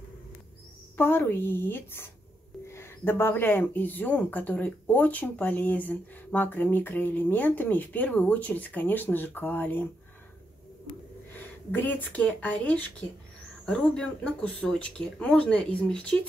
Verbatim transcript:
пару яиц. Добавляем изюм, который очень полезен макро-микроэлементами, и в первую очередь, конечно же, калием. Грецкие орешки рубим на кусочки. Можно измельчить